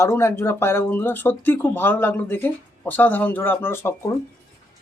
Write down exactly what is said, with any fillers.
দারুণ এক জোড়া পায়রা বন্ধুরা, সত্যি খুব ভালো লাগলো দেখে, অসাধারণ জোড়া। আপনারা শখ করুন।